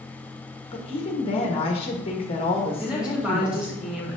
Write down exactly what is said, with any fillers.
But even then, I should think that all the Isn't it too sneakiness. much to scheme